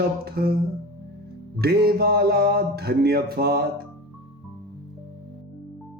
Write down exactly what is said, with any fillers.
देवाला धन्यवाद।